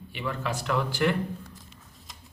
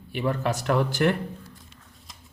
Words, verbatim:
এবার কাজটা হচ্ছে